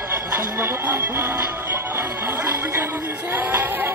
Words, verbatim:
(no speech)